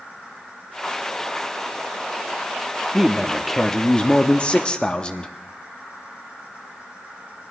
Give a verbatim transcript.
You never care to use more than six thousand.